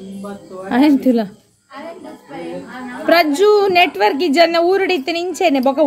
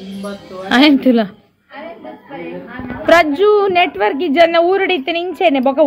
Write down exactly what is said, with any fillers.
तुला प्रज्जू नेटवर्क इज्जन ऊरुडिते निंचेने बक